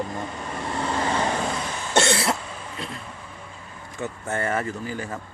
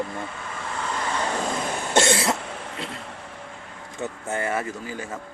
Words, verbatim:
นะก็แต่อยู่ตรงนี้เลยครับ